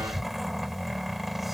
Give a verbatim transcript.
(no speech)